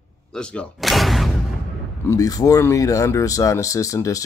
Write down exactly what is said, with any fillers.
Let's go. Before me, the underassigned assistant district